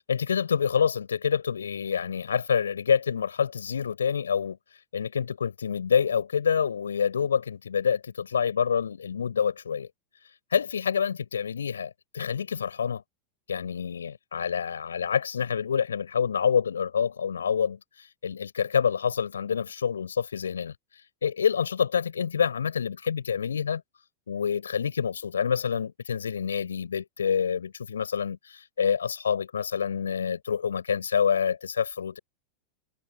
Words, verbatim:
أنتِ كده بتبقي خلاص، أنتِ كده بتبقي يعني عارفة رجعتِ لمرحلة الزيرو تاني، أو إنِّك أنتِ كنتِ متضايقة وكده، ويا دوبك أنتِ بدأتِ تطلعي برّه ال الmood دوّة شوية. هل في حاجة بقى أنتِ بتعمليها تخلّيكِ فرحانة؟ يعني على على عكس إن إحنا بنقول إحنا بنحاول نعوّض الإرهاق أو نعوّض ال الكركبة اللي حصلت عندنا في الشغل ونصفّي ذهننا. إيه إيه الأنشطة بتاعتِك أنتِ بقى عامةً اللي بتحبّي تعمليها وتخلّيكِ مبسوطة؟ يعني مثلًا بتنزلي النادي، بت بتشوفي مثلًا آآ أصحابِك مثلًا، آه، تروحوا مكان سوا، تسافروا.